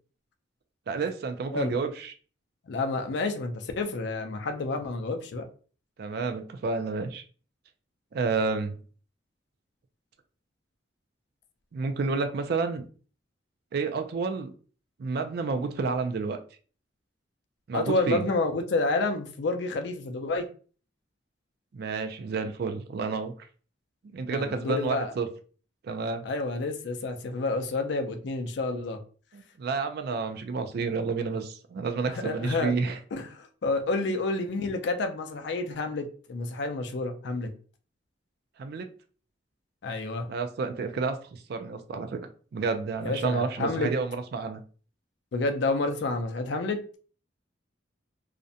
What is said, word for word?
لا لسه انت ممكن ما تجاوبش. لا ما ماشي، ما انت صفر، ما حد بقى ما جاوبش بقى. تمام اتفقنا ماشي. أم... ممكن نقول لك مثلا ايه اطول مبنى موجود في العالم دلوقتي؟ موجود اطول مبنى فين؟ موجود في العالم في برج خليفه في دبي. ماشي زي الفل، الله ينور. انت كده كسبان دوري واحد بقى. صفر تمام. ايوه لسه لسه هتسافر بقى، السؤال ده يبقوا اتنين ان شاء الله. لا يا عم انا مش هجيب عصير، يلا بينا بس انا لازم اكسب ماليش فيه. قول لي قول لي مين اللي كتب مسرحيه هاملت، المسرحيه المشهوره هاملت؟ هاملت. ايوه لا اصلا انت كده عايز تخسرني اصلا على فكره بجد يعني، يا عشان ما باشا اعرفش المسرحيه دي، اول هاملت. مره اسمع عنها. بجد اول مره تسمع عن مسرحيه هاملت؟